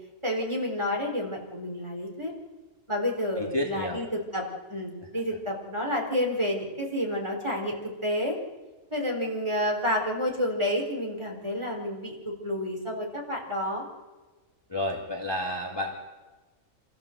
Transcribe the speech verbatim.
tại vì như mình nói đấy, điểm mạnh của mình là lý thuyết, mà bây Lý giờ thuyết ấy là nhỉ? đi thực tập ừm, đi thực tập nó là thiên về những cái gì mà nó trải nghiệm thực tế. Bây giờ mình, ờ, vào cái môi trường đấy thì mình cảm thấy là mình bị tụt lùi so với các bạn đó. Rồi, vậy là bạn